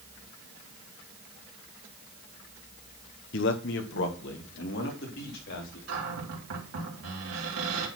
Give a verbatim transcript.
He left me abruptly and went up the beach past the...